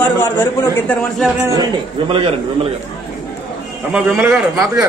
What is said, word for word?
వారి తరపున ఒక ఇద్దరు మనుషులు ఎవరైనా విమల గారు విమల గారు అమ్మ విమల గారు మాత గారు